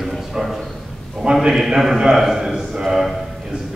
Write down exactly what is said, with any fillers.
structure. But one thing it never does is, uh, is